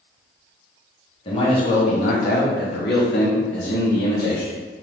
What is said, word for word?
They might as well be knocked out at the real thing as in the imitation.